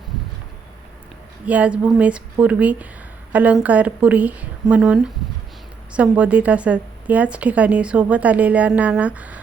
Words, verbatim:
याच भूमीस पूर्वी अलंकारपुरी म्हणून संबोधित असत. याच ठिकाणी सोबत आलेल्या नाना